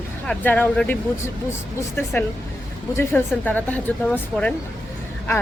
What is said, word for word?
আর যারা অলরেডি বুঝতেছেন বুঝে ফেলছেন তারা তাহাজ্জুদ নামাজ পড়েন।